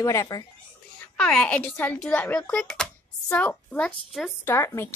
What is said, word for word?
whatever. Alright, I just had to do that real quick. So let's just start making